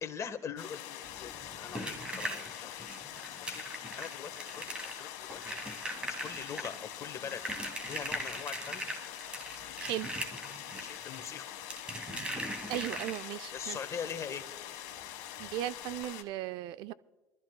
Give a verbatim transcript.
الله ال... انا انا دلوقتي مش كل لغه او كل بلد ليها نوع من انواع الفن. حلو. الموسيقى. ايوه ايوه ماشي. السعوديه ليها ايه؟ ليها الفن اللي